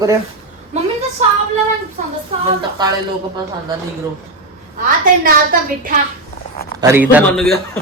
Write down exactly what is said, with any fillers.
ਕਰਿਆ ਮੰਮੀ ਤਾਂ ਸਾਵਲਾ ਰੰਗ ਪਸੰਦ ਆ ਸਾਵਲਾ ਤਾਂ ਕਾਲੇ ਲੋਕ ਪਸੰਦ ਆ ਨੀਗਰੋ ਆ ਤੇ ਨਾਲ ਤਾਂ ਮਿੱਠਾ ਅਰੀਦਾ ਮੰਨ ਗਿਆ